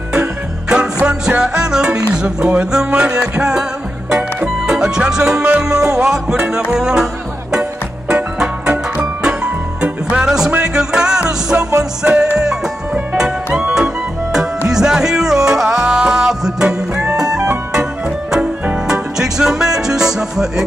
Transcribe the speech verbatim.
Confront your enemies, avoid them when you can. A gentleman will walk but never run. If manners maketh manners, someone said, he's the hero of the day. It takes a man to suffer